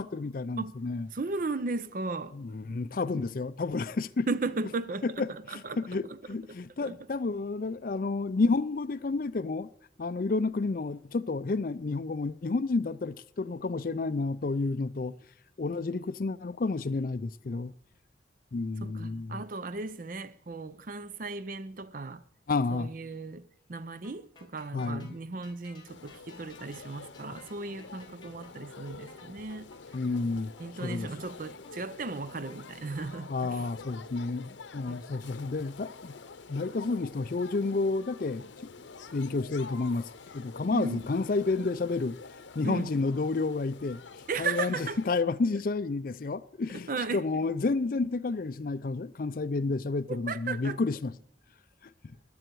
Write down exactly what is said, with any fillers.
ってるみたいなんですよね。そうなんですか。うん、多分ですよ、多分た多分あの日本語で考えてもあのいろんな国のちょっと変な日本語も日本人だったら聞き取るのかもしれないなというのと同じ理屈なのかもしれないですけど、うそっか。ん、あと、あれですね。こう、関西弁とか、そうあいう訛りとかあ、ははい。日本人ちょっと聞き取れたりしますから、そういう感覚もあったりするんですかね。うん、イントネーションがちょそうです。っと違ってもわかるみたいな。ああ、そうですね。あー、そうそう。で、だ大多数の人は標準語だけ勉強してると思いますけど、構わず関西弁で喋る日本人の同僚がいて、台湾人、台湾人社員ですよ。しかはい。も全然手加減しない関西関西弁で喋ってるので、ね、びっくりしました。